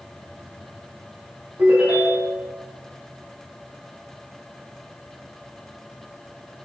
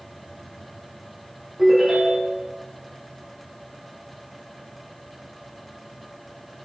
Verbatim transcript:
(no speech)